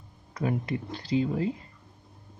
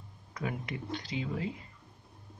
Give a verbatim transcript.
twenty-three by